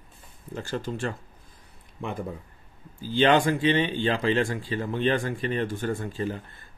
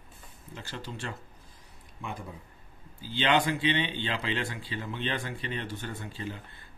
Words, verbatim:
लक्षात तुमच्या. मग आता बघा, या संख्येने या पहिल्या संख्येला, मग या संख्येने या दुसऱ्या संख्येला,